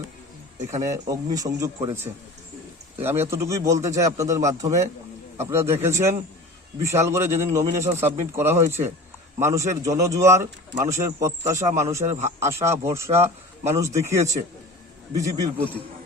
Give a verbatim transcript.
এখানে অগ্নিসংযোগ করেছে। তো আমি এতটুকুই বলতে চাই আপনাদের মাধ্যমে, আপনারা দেখেছেন বিশাল করে যেদিন নমিনেশন সাবমিট করা হয়েছে, মানুষের জনজোয়ার, মানুষের প্রত্যাশা, মানুষের আশা ভরসা মানুষ দেখিয়েছে বিজেপির প্রতি।